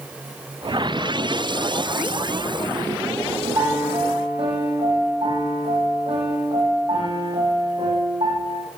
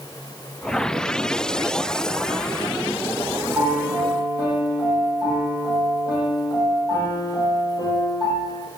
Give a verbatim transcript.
(no speech)